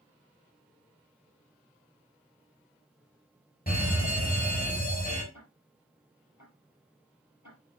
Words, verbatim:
(no speech)